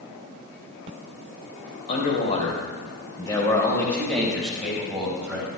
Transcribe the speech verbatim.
Underwater, there were only two dangers capable of threat